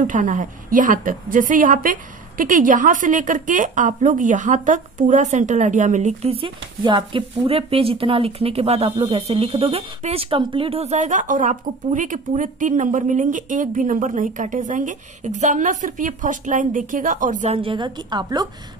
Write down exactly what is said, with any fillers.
उठाना है यहाँ तक, जैसे यहाँ पे, ठीक है, यहाँ से लेकर के आप लोग यहाँ तक पूरा सेंट्रल आइडिया में लिख दीजिए। या आपके पूरे पेज इतना लिखने के बाद आप लोग ऐसे लिख दोगे, पेज कंप्लीट हो जाएगा और आपको पूरे के पूरे तीन नंबर मिलेंगे, एक भी नंबर नहीं काटे जाएंगे। एग्जामिनर सिर्फ ये फर्स्ट लाइन देखेगा और जान जाएगा कि आप लोग